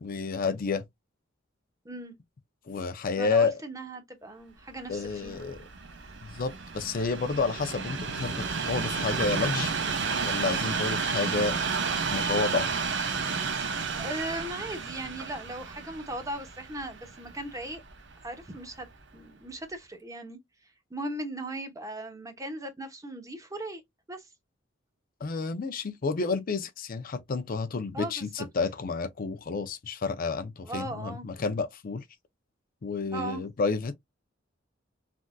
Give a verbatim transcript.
وهادية امم ما انا وحياة. قلت انها هتبقى حاجة نفسك فيها. آه، بالظبط. بس هي برضو على حسب انتوا بتحبوا تقعدوا في حاجة لوكس ولا عايزين تقعدوا في حاجة متواضعة. أم عادي يعني، لا لو حاجة متواضعة بس احنا بس مكان رايق، عارف، مش هت مش هتفرق يعني. المهم ان هو يبقى مكان ذات نفسه نظيف ورايق بس. آه ماشي، هو بيبقى البيزكس يعني. حتى انتوا هاتوا البيت اه شيتس بالظبط. بتاعتكم معاكم وخلاص، مش فارقة بقى انتوا اه فين، المهم اه مكان مقفول اه وبرايفت.